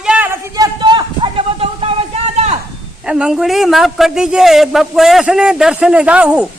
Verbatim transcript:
મંગુડી માફ કરી દીજે, એક બાપ ગયા છે ને દર્શને જાઉં.